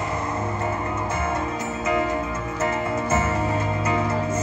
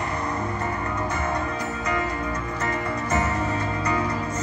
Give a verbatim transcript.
(no speech)